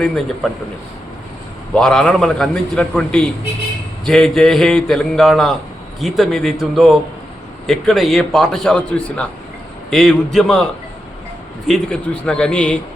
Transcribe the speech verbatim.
అని చెప్పంటున్నాను. వారు ఆనాడు మనకు అందించినటువంటి జయ జయ హే తెలంగాణ గీతం ఏదైతుందో, ఎక్కడ ఏ పాఠశాల చూసినా, ఏ ఉద్యమ వేదిక చూసినా కానీ